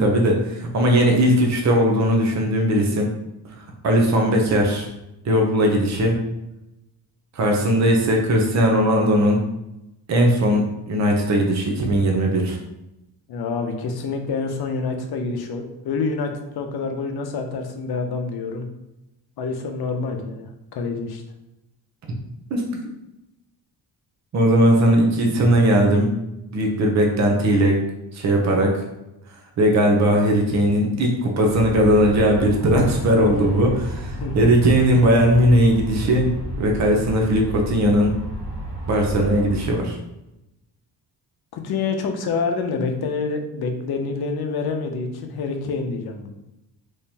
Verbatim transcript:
Tabii de. Ama yine ilk üçte olduğunu düşündüğüm bir isim. Alisson Becker Liverpool'a gidişi. Karşısında ise Cristiano Ronaldo'nun en son United'a gidişi iki bin yirmi bir. Ya abi kesinlikle en son United'a gidiş o. Ölü United'da o kadar golü nasıl atarsın be adam diyorum. Alisson normal ya. Kaleci işte. O zaman sana iki isimle geldim. Büyük bir beklentiyle şey yaparak ve galiba Harry Kane'in ilk kupasını kazanacağı bir transfer oldu bu. Harry Kane'in Bayern Münih'e gidişi ve karşısında Philippe Coutinho'nun Barcelona'ya gidişi var. Coutinho'yu çok severdim de beklenileni, beklenileni veremediği için Harry Kane diyeceğim.